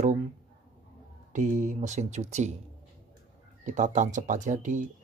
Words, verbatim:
Room di mesin cuci. Kita tancap aja di